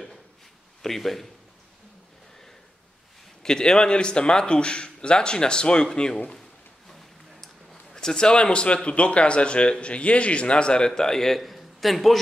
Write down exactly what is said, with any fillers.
príbehy. Keď evanjelista Matúš začína svoju knihu, chce celému svetu dokázať, že, že Ježiš z Nazareta je ten Boží